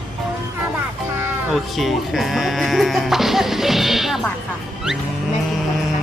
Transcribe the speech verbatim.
ห้าบาทค่ะโอเคค่ะห้าบาทค่ะแม่กินก่อน